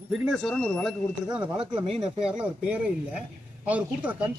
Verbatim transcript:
விக்னேஸ்வரன் ஒரு வழக்கு கொடுத்துருக்காரு. அந்த வழக்கில் மெயின் எஃப்ஐஆரில் ஒரு பேரே இல்லை. அவர் கொடுத்த கன்